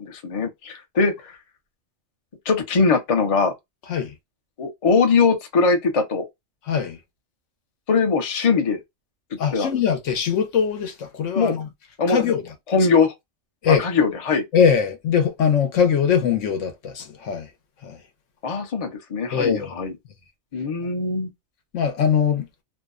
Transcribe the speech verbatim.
ですね。で、ちょっと気になったのが、はい。オーディオを作られてたと。はい。それも趣味であ、趣味じゃなくて仕事でした。これはあの家業だった。本業。あ、家業で、はい。ええ。で、あの、家業で本業だったです。はい。はい。ああ、そうなんですね。はい、はい。うーん。まあ、あの、